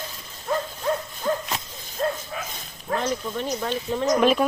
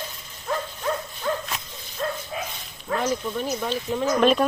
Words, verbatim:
Balik pa ba ni? Balik naman ni. Balik